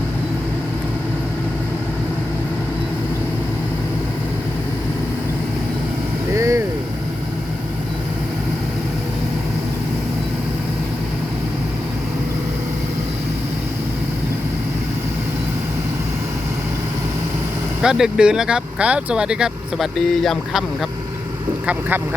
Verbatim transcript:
ก็ดึกดื่นแล้วครับครับสวัสดีครับสวัสดียามค่ำครับค่ำๆครับ